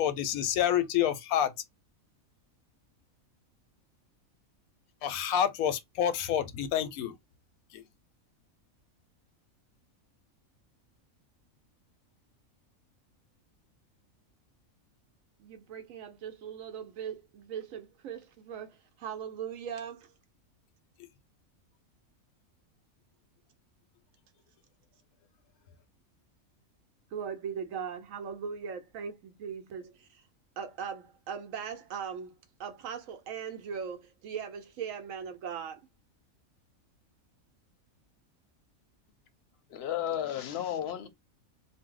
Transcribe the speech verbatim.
for the sincerity of heart. Your heart was poured forth. Thank you. Okay. You're breaking up just a little bit, Bishop Christopher. Hallelujah. Okay. Glory be to God. Hallelujah. Thank you, Jesus. Uh, uh, Ambas- um, Apostle Andrew, do you have a share, man of God? Uh, no one.